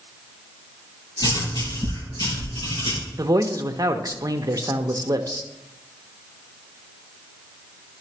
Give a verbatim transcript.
The voices without explained their soundless lips.